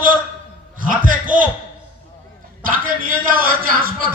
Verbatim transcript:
হাতে কোপ, তাকে নিয়ে যাওয়া হয়েছে হাসপাতালে।